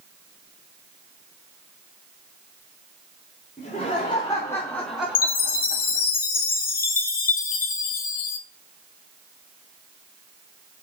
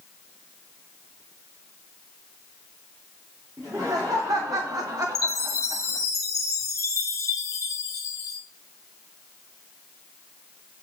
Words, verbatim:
(no speech)